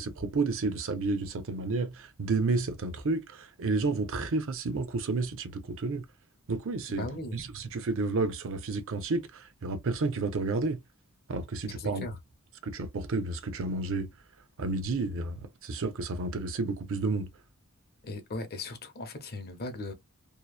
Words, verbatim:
ses propos, d'essayer de s'habiller d'une certaine manière, d'aimer certains trucs, et les gens vont très facilement consommer ce type de contenu. Donc oui, c'est Bah bien oui, sûr, si tu fais des vlogs sur la physique quantique, il y aura personne qui va te regarder. Alors que si tu c'est parles de clair. ce que tu as porté ou bien ce que tu as mangé à midi, eh bien, c'est sûr que ça va intéresser beaucoup plus de monde. Et ouais, et surtout, en fait, il y a une vague de